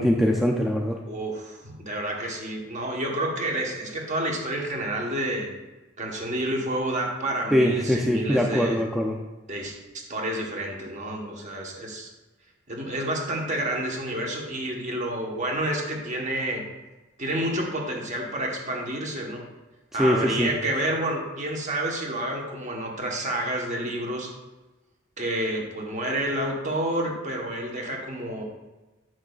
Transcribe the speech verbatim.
Interesante, la verdad. Uf, de verdad que sí. No, yo creo que es, es que toda la historia en general de Canción de Hielo y Fuego da para Sí, miles sí, y sí, de miles acuerdo, de, de acuerdo. de historias diferentes, ¿no? O sea, es, es, es, es bastante grande ese universo y, y lo bueno es que tiene, tiene mucho potencial para expandirse, ¿no? Sí, sí, Habría sí. que ver, bueno, quién sabe si lo hagan como en otras sagas de libros que pues muere el autor, pero él deja como